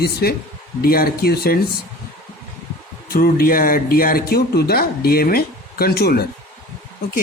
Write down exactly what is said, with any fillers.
this way. D R Q sends through D R Q to the D M A controller.